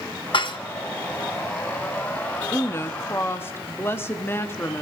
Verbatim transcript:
Una crossed Blessed Matrimony.